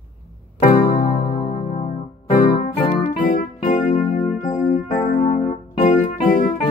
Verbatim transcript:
(no speech)